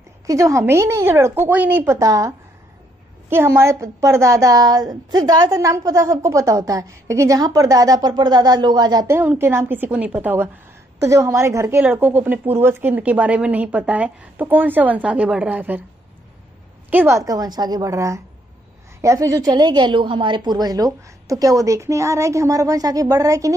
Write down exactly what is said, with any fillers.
कि जब हमें ही नहीं, जब लड़कों को ही नहीं पता कि हमारे परदादा, सिर्फ दादा तक नाम पता, सबको पता होता है, लेकिन जहाँ परदादा पर परदादा लोग आ जाते हैं उनके नाम किसी को नहीं पता होगा। तो जब हमारे घर के लड़कों को अपने पूर्वज के, के बारे में नहीं पता है तो कौन सा वंश आगे बढ़ रहा है? फिर किस बात का वंश आगे बढ़ रहा है? या फिर जो चले गए लोग, हमारे पूर्वज लोग, तो क्या वो देखने आ रहा है कि हमारा वंश आगे बढ़ रहा है कि नहीं?